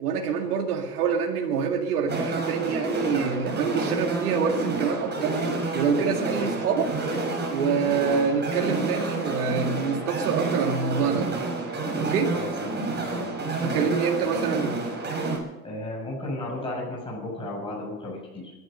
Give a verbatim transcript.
وأنا كمان برضه هاحاول أنمّي الموهبة دي وأرجّعها تاني يعني أنمّي الشغف فيها وأرسم كمان أكتر، ولو كده اسألني صحابك ونتكلم تاني ونستفسر أكتر عن الموضوع ده، أوكي؟ هتكلمني إمتى مثلًا؟ آآ ممكن أرُد عليك مثلًا بُكرة أو بعد بُكرة بالكتير.